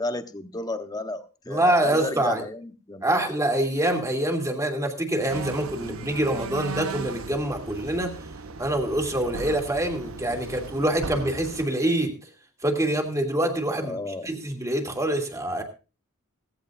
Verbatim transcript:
غلت والدولار غلى. لا يا اسطى، احلى ايام ايام زمان. انا افتكر ايام زمان كنا بنيجي رمضان ده كنا نتجمع كلنا انا والاسره والعيله، فاهم يعني؟ كانت والواحد كان بيحس بالعيد. فاكر يا ابني؟ دلوقتي الواحد مش اه بيحسش بالعيد خالص.